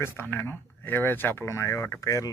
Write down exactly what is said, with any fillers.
చూపిస్తాను నేను ఏవే చేపలు ఉన్నాయో వాటి పేర్లు.